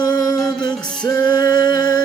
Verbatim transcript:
sen